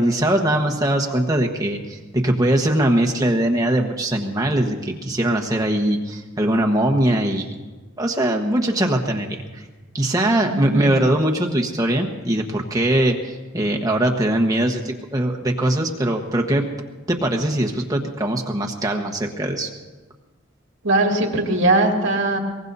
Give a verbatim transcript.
analizados, nada más te dabas cuenta de que, de que podía ser una mezcla de D N A de muchos animales, de que quisieron hacer ahí alguna momia y, o sea, mucha charlatanería. Quizá me, me agradó mucho tu historia y de por qué eh, ahora te dan miedo ese tipo eh, de cosas, pero, pero ¿qué te parece si después platicamos con más calma acerca de eso? Claro, sí, porque ya está